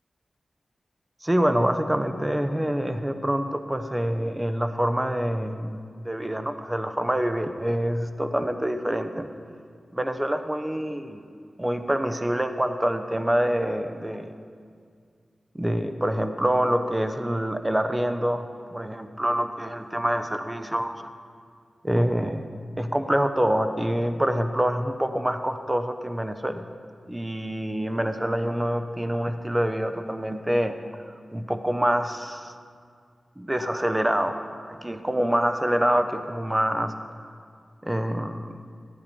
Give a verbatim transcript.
Sí, bueno, básicamente es, eh, es de pronto pues eh, en la forma de, de vida, ¿no? Pues en la forma de vivir es totalmente diferente. Venezuela es muy, muy permisible en cuanto al tema de, de- de, por ejemplo, lo que es el, el arriendo, por ejemplo, lo que es el tema de servicios. Eh, es complejo todo. Aquí, por ejemplo, es un poco más costoso que en Venezuela. Y en Venezuela hay uno tiene un estilo de vida totalmente un poco más desacelerado. Aquí es como más acelerado, aquí es como más, eh,